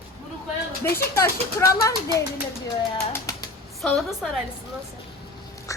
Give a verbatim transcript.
Bunu koyalım. Beşiktaşlı krallar diyebilir diyor ya. Salata Saraylısın lan sen.